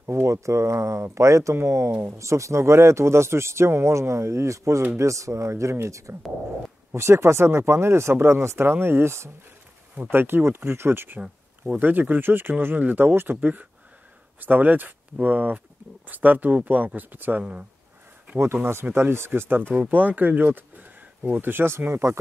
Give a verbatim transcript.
Вот, поэтому, собственно говоря, эту водосточную систему можно и использовать без герметика. У всех фасадных панелей с обратной стороны есть вот такие вот крючочки. Вот эти крючочки нужны для того, чтобы их вставлять в, в стартовую планку специальную. Вот у нас металлическая стартовая планка идет. Вот, и сейчас мы пока